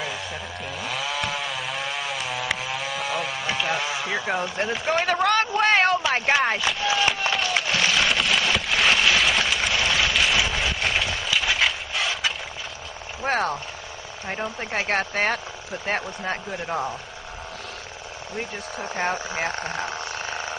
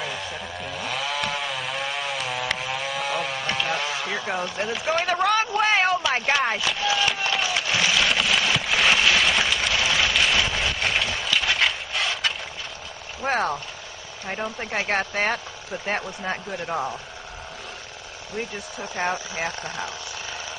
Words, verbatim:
seventeen. Uh-oh, watch out. Here it goes. And it's going the wrong way. Oh, my gosh. Well, I don't think I got that, but that was not good at all. We just took out half the house.